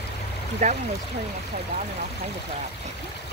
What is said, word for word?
That one was turning upside down and all kinds of crap.